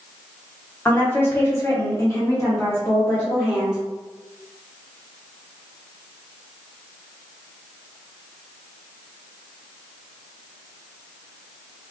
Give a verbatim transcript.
On that first page was written, in Henry Dunbar's bold, legible hand,